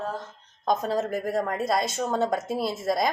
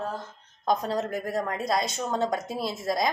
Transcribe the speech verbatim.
Half an hour ಬೇಗ ಬೇಗ ಮಾಡಿ ರಾಯೇಶ್ವರಮ್ಮನ ಬರ್ತೀನಿ ಅಂತಿದ್ದಾರೆ.